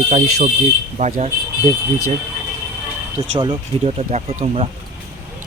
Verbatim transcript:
তরকারি সবজির বাজার বেফ ব্রিজের। তো চলো ভিডিওটা দেখো তোমরা।